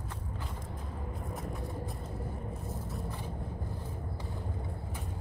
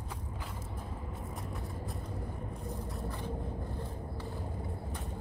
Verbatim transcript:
(no speech)